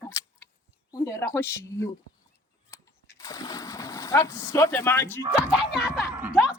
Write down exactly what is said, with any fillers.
Unde rahoshi hiyo. Ati sote maji. Toka hapa. Toka.